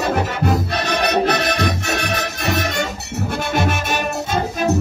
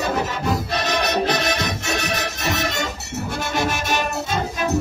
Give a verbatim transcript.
(no speech)